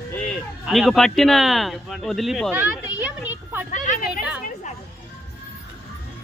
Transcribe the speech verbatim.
నీకు పట్టిన వదిలిపోదు.